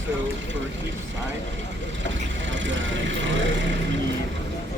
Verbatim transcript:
So for each side of the